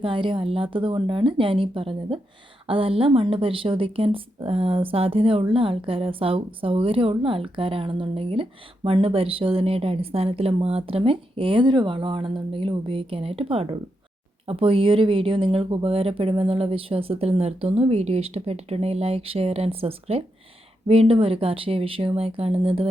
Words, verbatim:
കാര്യമല്ലാത്തത് കൊണ്ടാണ് ഞാനീ പറഞ്ഞത്. അതല്ല, മണ്ണ് പരിശോധിക്കാൻ സാധ്യതയുള്ള ആൾക്കാർ, സൗ സൗകര്യമുള്ള ആൾക്കാരാണെന്നുണ്ടെങ്കിൽ മണ്ണ് പരിശോധനയുടെ അടിസ്ഥാനത്തിൽ മാത്രമേ ഏതൊരു വളമാണെന്നുണ്ടെങ്കിലും ഉപയോഗിക്കാനായിട്ട് പാടുള്ളൂ. അപ്പോൾ ഈ ഒരു വീഡിയോ നിങ്ങൾക്ക് ഉപകാരപ്പെടുമെന്നുള്ള വിശ്വാസത്തിൽ നിർത്തുന്നു. വീഡിയോ ഇഷ്ടപ്പെട്ടിട്ടുണ്ടെങ്കിൽ ലൈക്ക്, ഷെയർ ആൻഡ് സബ്സ്ക്രൈബ്. വീണ്ടും ഒരു കാർഷിക വിഷയവുമായി കാണുന്നത്